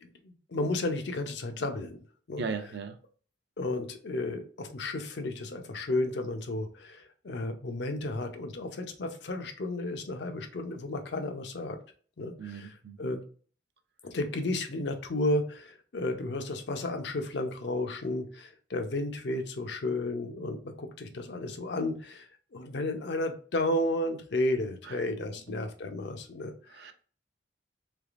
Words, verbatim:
man muss ja nicht die ganze Zeit sammeln, ne? Ja, ja, ja. Und, äh, auf'm Schiff finde ich das einfach schön, wenn man so, äh, Momente hat und auch wenn's mal Viertelstunde ist, 'ne halbe Stunde, wo mal keiner was sagt, ne? Mhm, mhm. Äh, dann genießt du die Natur, äh, du hörst das Wasser am Schiff lang rauschen, der Wind weht so schön und man guckt sich das alles so an. Und wenn dann einer dauernd redet, hey, das nervt dermaßen, ne?